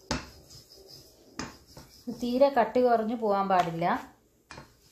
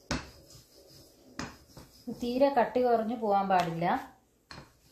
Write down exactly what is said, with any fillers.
തീരെ കട്ടി കുറഞ്ഞു പോകാൻ പാടില്ല.